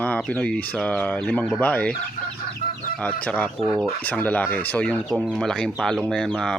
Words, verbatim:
mga Pinoy is uh, limang babae at saka po isang lalaki. So yung pong malaking palong na yan mga